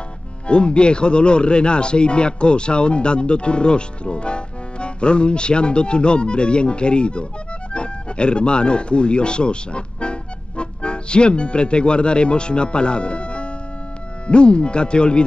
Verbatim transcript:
Un viejo dolor renace y me acosa ahondando tu rostro, pronunciando tu nombre bien querido, hermano Julio Sosa. Siempre te guardaremos una palabra. Nunca te olvidaremos.